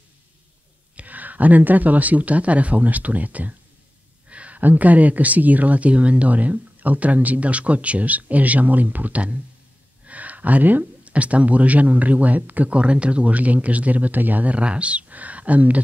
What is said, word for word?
Han entrat a la ciutat ara fa una estoneta. Encara que sigui relativament d'hora, el trànsit dels cotxes és ja molt important. Ara estan vorejant un riuet que corre entre dues llenques d'herba tallada ras amb